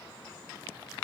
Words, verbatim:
(no speech)